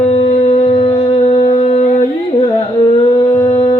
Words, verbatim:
(no speech)